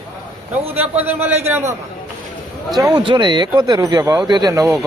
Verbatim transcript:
ચૌદ એકોતેર માં લઈ ગયા મામા. ચૌદસો ને એકોતેર રૂપિયા ભાવ થયો છે નવો